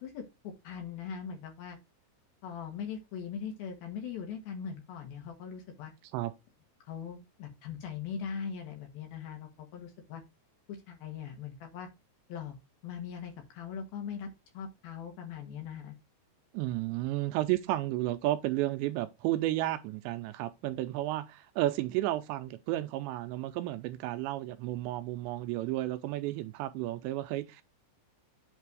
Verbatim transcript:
รู้สึกผูกพันนะคะเหมือนกับว่าพอไม่ได้คุยไม่ได้เจอกันไม่ได้อยู่ด้วยกันเหมือนก่อนเนี่ยเขาก็รู้สึกว่าครับเขาแบบทำใจไม่ได้อะไรแบบเนี้ยนะคะแล้วเขาก็รู้สึกว่าผู้ชายเนี่ยเหมือนกับว่าหลอกมามีอะไรกับเขาแล้วก็ไม่รับผิดชอบเขาประมาณเนี้ยนะคะอืมเท่าที่ฟังดูแล้วก็เป็นเรื่องที่แบบพูดได้ยากเหมือนกันนะครับมันเป็นเพราะว่าเอ่อสิ่งที่เราฟังจากเพื่อนเขามาเนาะมันก็เหมือนเป็นการเล่าจากมุมมองมุมมองเดียวด้วยแล้วก็ไม่ได้เห็นภาพรวมด้วยว่าเฮ้ย